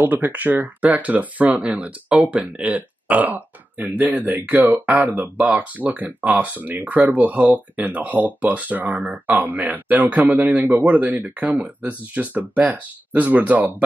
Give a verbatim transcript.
Hold the picture back to the front and let's open it up. And there they go out of the box looking awesome. The Incredible Hulk and the Hulkbuster armor. Oh man, they don't come with anything, but what do they need to come with? This is just the best. This is what it's all about.